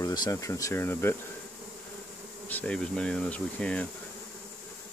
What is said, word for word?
This entrance here in a bit. Save as many of them as we can.